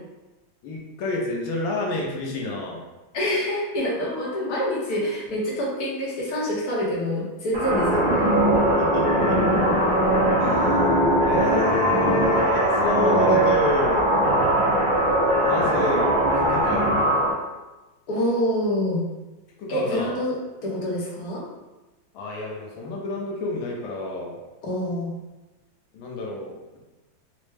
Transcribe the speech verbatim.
いっかげつ、ちょっとラーメン厳しいな。えー、そうなると、まず、服買う。服買え、うな。ブランドってことですか？あ、いや、もうそんなブランド興味ないから、おー。なんだろう。